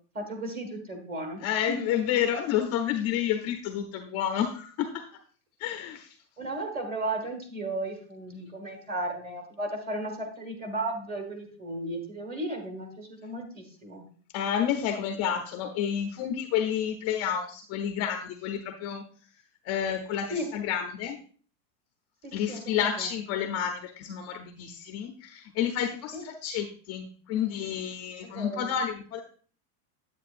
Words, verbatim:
Fatto così tutto è buono. Eh, è vero, lo sto per dire io, fritto tutto è buono. Una volta ho provato anch'io i funghi come carne, ho provato a fare una sorta di kebab con i funghi e ti devo dire che mi è piaciuto moltissimo. Eh, a me sai come piacciono? E i funghi, quelli Playhouse, quelli grandi, quelli proprio eh, con la testa Sì, grande, sì, li sì, ho sfilacci presente. con le mani perché sono morbidissimi e li fai tipo Sì, straccetti, quindi è con un po' vero. d'olio, un po'